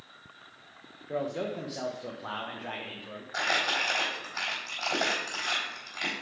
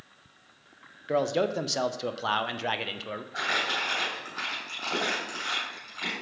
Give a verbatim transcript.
Girls yoke themselves to a plow and drag it into a...